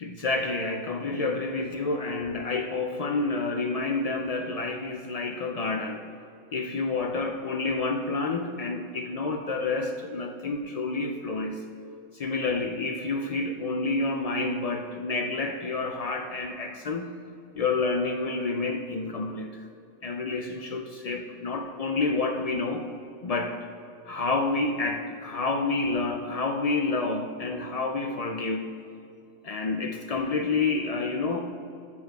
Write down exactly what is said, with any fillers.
Exactly, I completely agree with you, and I often uh, remind them that life is like a garden. If you water only one plant and ignore the rest, nothing truly flourishes. Similarly, if you feed only your mind but neglect your heart and action, your learning will remain incomplete. Every lesson should shape not only what we know, but how we act, how we learn, how we love, and how we forgive. And it's completely uh, you know